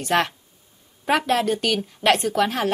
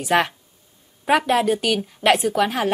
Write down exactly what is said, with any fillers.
ra. Pravda đưa tin, Đại sứ quán Hà Lan